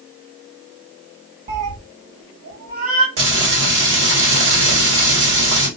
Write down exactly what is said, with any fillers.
(no speech)